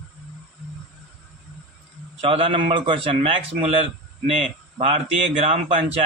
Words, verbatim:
चौदह number question, Max Muller ने भारतीय ग्राम पंचायत